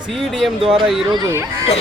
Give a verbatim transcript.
CDM ద్వారా ఈరోజు